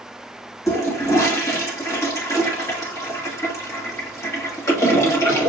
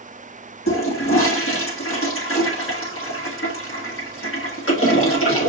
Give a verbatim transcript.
(no speech)